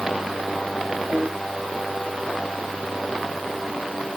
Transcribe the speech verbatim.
(no speech)